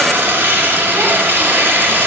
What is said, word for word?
(no speech)